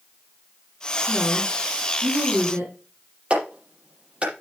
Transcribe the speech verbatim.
No, you will lose it.